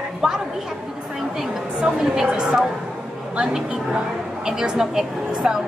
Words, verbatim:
Why do we have to do the same thing? But so many things are so unequal and there's no equity. So